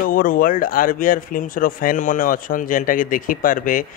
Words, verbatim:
over world RBR films रो fan मने अछन जेंटा कि देखि पारबे